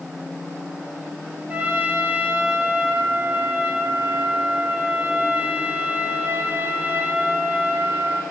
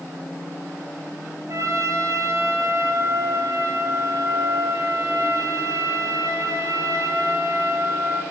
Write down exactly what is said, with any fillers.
(no speech)